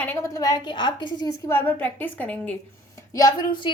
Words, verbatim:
कहने का मतलब है कि आप किसी चीज़ की बार बार प्रैक्टिस करेंगे या फिर उस चीज़